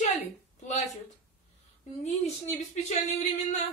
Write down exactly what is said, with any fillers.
Печали плачут. В нынешние беспечальные времена